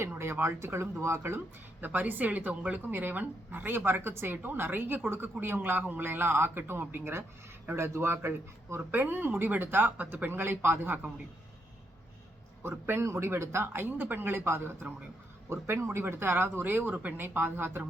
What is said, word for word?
என்னுடைய வாழ்த்துக்களும் துவாக்களும். இந்த பரிசு அளித்த உங்களுக்கும் இறைவன் நிறைய பரக்கத் செய்யட்டும், நிறைய கொடுக்கக்கூடியவங்களாக உங்களை எல்லாம் ஆக்கட்டும் அப்படிங்கிற என்னோட துவாக்கள். ஒரு பெண் முடிவெடுத்தா பத்து பெண்களை பாதுகாக்க முடியும். ஒரு பெண் முடிவெடுத்தா ஐந்து பெண்களை பாதுகாத்துட முடியும். ஒரு பெண் முடிவெடுத்து யாராவது ஒரே ஒரு பெண்ணை பாதுகாத்துற